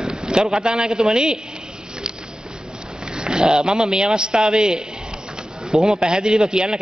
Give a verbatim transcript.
කරු කතානායකතුමනි මම මේ අවස්ථාවේ බොහොම පැහැදිලිව කියන්න